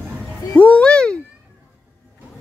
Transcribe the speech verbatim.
Woo-wee!